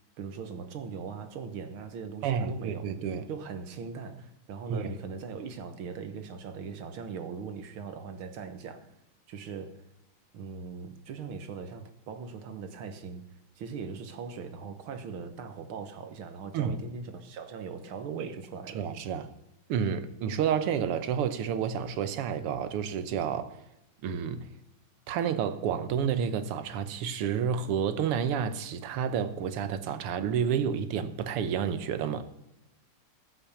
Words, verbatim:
比如说什么重油啊、重盐啊这些东西它都嗯，对没有，对对，就很清淡。然后呢，你可对，能再有一小碟的一个小小的一个小酱油，如果你需要的话，你再蘸一下。就是，嗯，就像你说的，像包括说他们的菜心，其实也就是焯水，然后快速的大火爆炒一下，然后浇一点点嗯，小小酱油，调个味就出来了。是啊是啊。嗯，你说到这个了之后，其实我想说下一个啊，就是叫，嗯，它那个广东的这个早茶，其实和东南亚其他的国家的早茶略微有一点不太一样，你觉得吗？